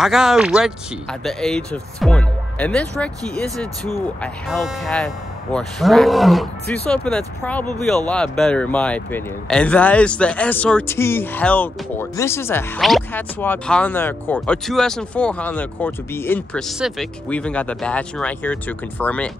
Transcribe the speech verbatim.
I got a red key at the age of twenty. And this red key isn't to a Hellcat or a Shrek. See, something that's probably a lot better in my opinion. And that is the S R T Hellcore. This is a Hellcat swap Honda Accord. A two thousand four Honda Accord to be in Pacific. We even got the badging right here to confirm it.